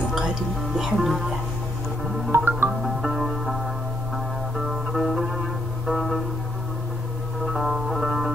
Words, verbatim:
القادم بحول الله.